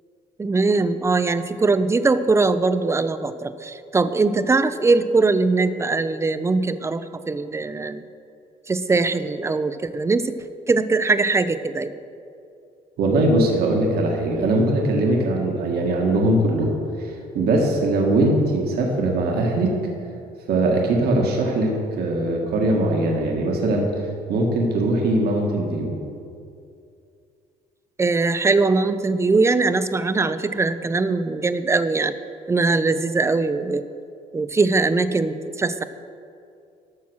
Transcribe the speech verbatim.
تمام، آه، يعني في قرى جديدة وقرى برضه بقى لها فترة. طَب أنت تعرف إيه القرى اللي هناك بقى اللي ممكن أروحها في ال في الساحل الأول كده، نمسك كده ك حاجة، حاجة كده يعني. والله بُصّي هاقول لِك على حاجة، أنا ممكن أكلّمِك عن يعني عنّهم كلّهم، بس لو أنتِ مسافرة مع أهلِك، فأكيد هارشّح لِك قرية معيّنة، يعني مثلًا ممكن تروحي mountain view. آآ حلوة mountain view يعني، أنا أسمع عنها على فكرة كلام جامد أوي يعني، إنها لذيذة أوي و وفيها أماكن تتفسّح